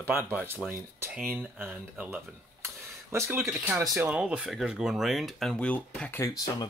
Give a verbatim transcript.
Bad Batch line ten and eleven. Let's go look at the carousel and all the figures going round, and we'll pick out some of